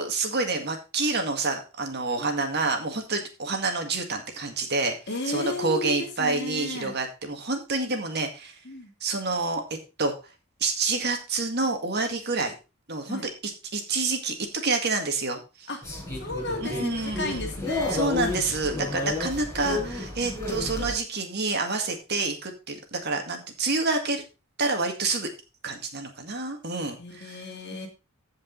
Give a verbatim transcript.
すごいね、真っ黄色のさ、あの、お花が、もう本当にお花の絨毯って感じで、えその高原いっえいいですぱいに広がね。って、もう本当にでもね、うん。その、えっと、しちがつの終わりぐらいの、本当いはい。一時期、一時だけなんですよ。あ、そうなんうですね。短いんですね。そうなんです。だからなかなか、えっと、その時期に合わせていくっていう、だからなんて、梅雨が明けたら割とすぐ感じなのかな。うん。へえ。